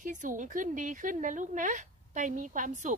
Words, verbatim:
ที่สูงขึ้นดีขึ้นนะลูกนะไปมีความสุข